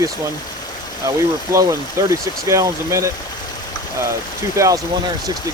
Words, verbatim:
This one, uh, we were flowing thirty-six gallons a minute, uh, two thousand one hundred sixty